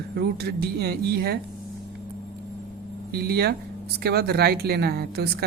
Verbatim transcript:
root D E है, ई लिया, उसके बाद राइट लेना है, तो इसका